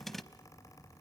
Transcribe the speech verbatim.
(no speech)